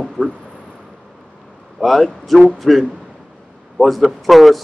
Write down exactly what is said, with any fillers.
Right? Duke Vin was the first